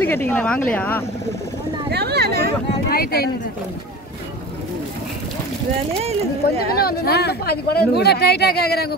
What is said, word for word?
கேட்டீங்களா வாங்கலையா? கொஞ்சம் டைட்டா கேக்குறாங்க.